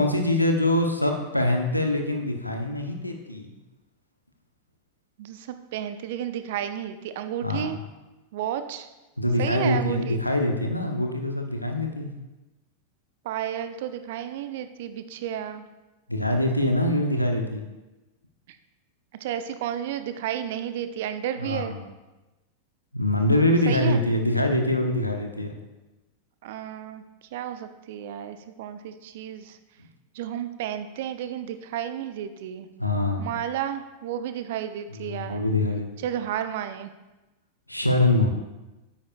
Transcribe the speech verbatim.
कौन सी चीज है जो सब पहनते हैं लेकिन दिखाई नहीं देती? जो सब पहनती लेकिन दिखाई नहीं देती, अंगूठी, हाँ। वॉच। जो सही दिखाई है देती है, अंगूठी। दिखाई देती है ना, अंगूठी तो सब दिखाई देती है। पायल तो दिखाई नहीं देती, बिछिया। दिखाई देती है ना, क्यों दिखाई देती है? अच्छा, ऐसी कौन सी जो दिखाई नहीं देती, अंडरवियर। हाँ, मंदिर में भी सही दिखाई है। देती है, दिखाई देती है, वो भी दिखाई देती है। आ, क्या हो सकती है यार, ऐसी कौन सी चीज जो हम पहनते हैं लेकिन दिखाई नहीं देती। हाँ। माला। वो भी दिखाई देती है वो यार। भी दिखाई देती है। चलो हार माने। शर्म।